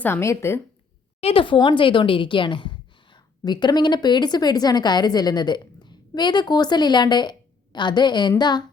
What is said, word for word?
സമയത്ത് വേദ ഫോൺ ചെയ്തുകൊണ്ടിരിക്കുകയാണ്. വിക്രം ഇങ്ങനെ പേടിച്ച് പേടിച്ചാണ് കയറി ചെല്ലുന്നത്. വേദ കൂസലില്ലാണ്ട് അത് എന്താ